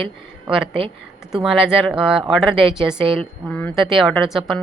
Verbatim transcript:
वरते तर तुम्हाला जर ऑर्डर द्यायची असेल तर ते ऑर्डरचं पण